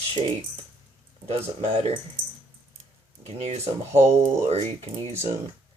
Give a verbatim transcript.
shape, doesn't matter. You can use them whole or you can use them